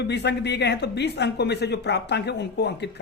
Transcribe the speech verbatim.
बीस अंक दिए गए हैं तो बीस अंकों में से जो प्राप्तांक है उनको अंकित